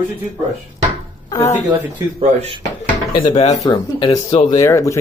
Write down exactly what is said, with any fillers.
Where's your toothbrush? I think you left your toothbrush in the bathroom, and it's still there, which